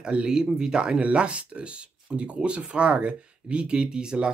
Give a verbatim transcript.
erleben wieder eine Last ist. Und die große Frage, wie geht diese Last